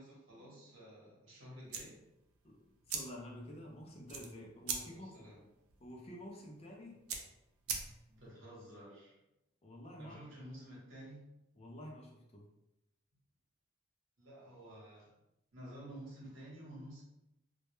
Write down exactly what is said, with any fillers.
نازل خلاص آه، الشهر الجاي. صلى على النبي كده، موسم تاني ازاي؟ هو في عليه موسم السلام. هو في موسم تاني؟ بتهزر؟ والله انا ما مشفتش اعرف. الموسم التاني. والله ما شفته. لا هو نزل له موسم تاني والموسم